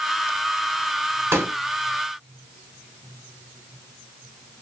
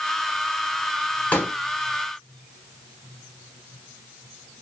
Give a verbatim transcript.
(no speech)